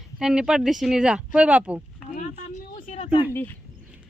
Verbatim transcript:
त्यांनी परदेशीने जा. होय बापू? आता मी उशिरा चालली.